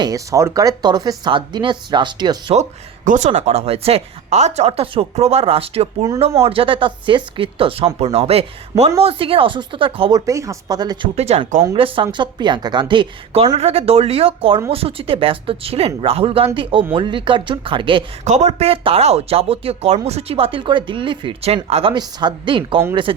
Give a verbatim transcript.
সরকারের তরফে সাত দিনের রাষ্ট্রীয় শোক ঘোষণা করা হয়েছে। আজ অর্থাৎ শুক্রবার রাষ্ট্রীয় পূর্ণ মর্যাদায় তার শেষকৃত্য সম্পূর্ণ হবে। মনমোহন সিংয়ের অসুস্থতার খবর পেয়েই হাসপাতালে ছুটে যান কংগ্রেস সাংসদ প্রিয়াঙ্কা গান্ধী। কর্ণাটকে দলীয় কর্মসূচিতে ব্যস্ত ছিলেন রাহুল গান্ধী ও মল্লিকার্জুন খাড়গে। খবর পেয়ে তারাও যাবতীয় কর্মসূচি বাতিল করে দিল্লি ফিরছেন। আগামী সাত দিন কংগ্রেসের